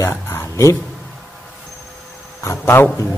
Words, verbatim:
ya alif atau